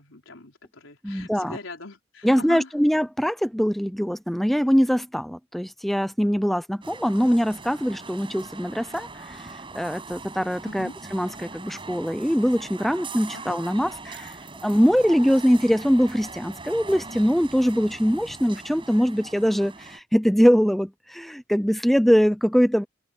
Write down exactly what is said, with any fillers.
Мгм. Прям которые Да. всегда рядом. Я знаю, что у меня прадед был религиозным, но я его не застала. То есть я с ним не была знакома, но мне рассказывали, что он учился в медресе. Э, это татаро такая Мгм. мусульманская как бы школа, и был очень грамотным, читал намаз. А мой религиозный интерес, он был в христианской области, но он тоже был очень мощным. В чём-то, может быть, я даже это делала вот как бы следуя какой-то